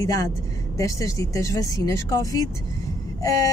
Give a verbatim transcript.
destas ditas vacinas Covid.